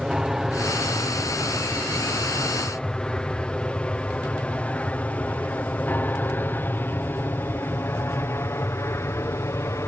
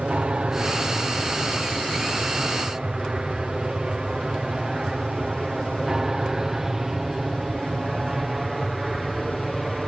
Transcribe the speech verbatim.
(no speech)